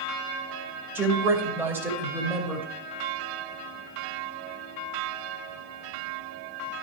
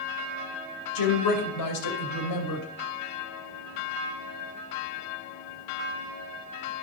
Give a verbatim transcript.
Jim recognized it and remembered.